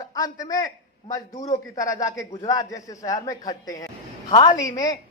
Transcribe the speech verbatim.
अंत में मजदूरों की तरह जाके गुजरात जैसे शहर में खटते हैं। हाल ही में